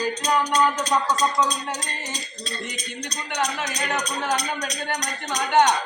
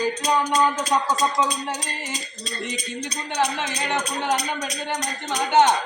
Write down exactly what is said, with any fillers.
ఎట్లా అన్నం అంత సప్ప సప్పగా ఉన్నది. ఈ కింది కుండలు అన్నం ఏడో కుండలు అన్నం పెడితేనే మంచి మాట.